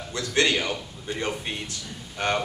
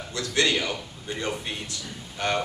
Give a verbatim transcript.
with video, the video feeds. Uh,